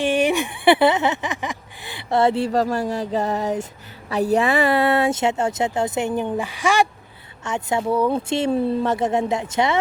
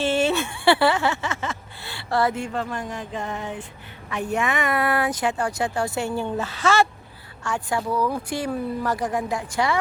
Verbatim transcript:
O, di ba mga guys? Ayan, shout out, shout out sa inyong lahat at sa buong team Magaganda Channel.